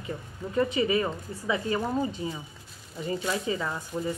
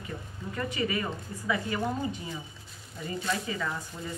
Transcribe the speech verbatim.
Aqui, ó. No que eu tirei, ó. Isso daqui é uma mudinha, ó. A gente vai tirar as folhas